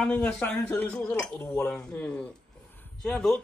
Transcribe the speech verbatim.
他那个山上车的树是老多了，嗯，现在都